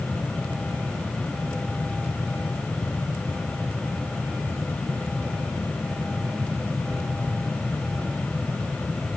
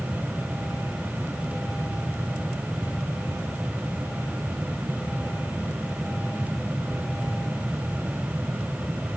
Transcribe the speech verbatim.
(no speech)